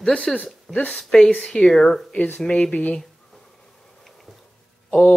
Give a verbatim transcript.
this is this space here is maybe oh